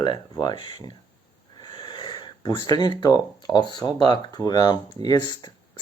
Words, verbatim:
Ale właśnie. Pustelnik to osoba, która jest